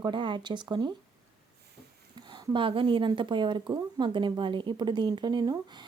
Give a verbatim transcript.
కూడా యాడ్ చేసుకొని బాగా నీరంతా పోయే వరకు మగ్గనివ్వాలి. ఇప్పుడు దీంట్లో నేను